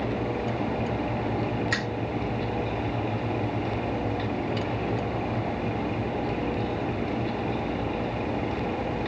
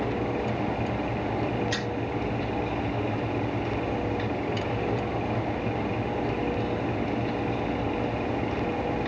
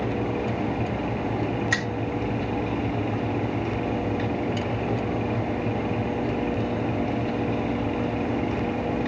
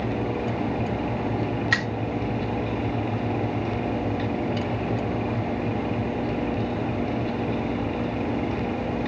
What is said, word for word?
(no speech)